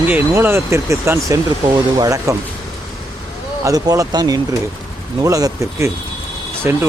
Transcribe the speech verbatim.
இங்கே நூலகத்திற்குத்தான் சென்று போவது வழக்கம். அதுபோலத்தான் இன்று நூலகத்திற்கு சென்று